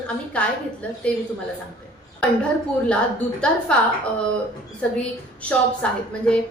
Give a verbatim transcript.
आम्ही काय घेतलं ते मी तुम्हाला सांगते. पंढरपूरला दुतर्फा सगळी शॉप्स आहेत, म्हणजे